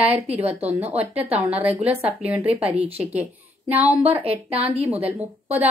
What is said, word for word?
രണ്ടായിരത്തി ഇരുപത്തി ഒന്ന് ഒറ്റത്തവണ റെഗുലർ സപ്ലിമെന്ററി പരീക്ഷയ്ക്ക് നവംബർ എട്ടാം തീയതി മുതൽ മുപ്പതാം